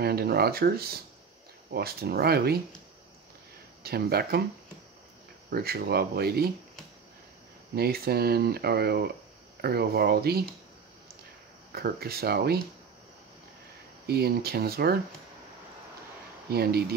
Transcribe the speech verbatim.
Brandon Rogers, Austin Riley, Tim Beckham, Richard Lovelady, Nathan Ariovaldi, Kurt Casale, Ian Kinsler, Yandy D.